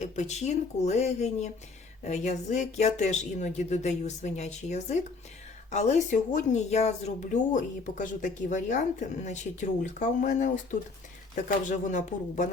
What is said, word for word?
печінку, легені, язик. Я теж іноді додаю свинячий язик. Але сьогодні я зроблю і покажу такий варіант. Значить, рулька у мене ось тут, така вже вона порубана.